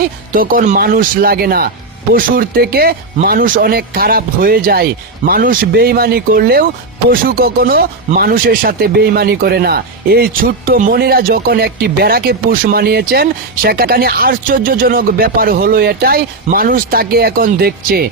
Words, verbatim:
তখন মানুষ লাগে না। পশুর থেকে মানুষ অনেক খারাপ হয়ে যায়। মানুষ বেঈমানি করলেও পশু কখনো মানুষের সাথে বেঈমানি করে না। এই ছোট্ট মনিরা যখন একটি বেড়াকে পোষ মানিয়েছেন, সেখানে আশ্চর্যজনক ব্যাপার হলো এটাই, মানুষ তাকে এখন দেখছে।